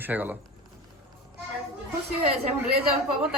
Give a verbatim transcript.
হয়ে গেল, খুশি হয়েছে। এখন রেজাল্ট পাবো।